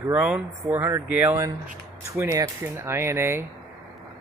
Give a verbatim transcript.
Grown four hundred gallon twin action I N A